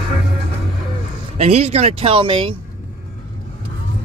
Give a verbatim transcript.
And he's going to tell me